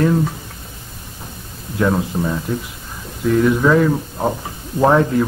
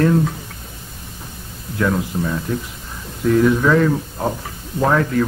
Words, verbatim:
in general semantics. See, it is very uh, widely